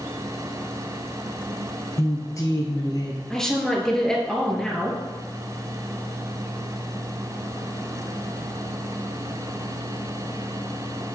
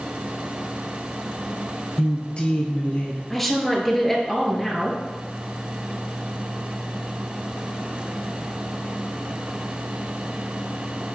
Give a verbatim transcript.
Indeed, my lady. I shall not get it at all now.